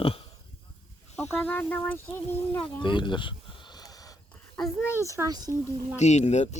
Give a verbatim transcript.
O kadar da vahşi değiller ya. Değiller. Aslında hiç vahşi değiller. Değiller.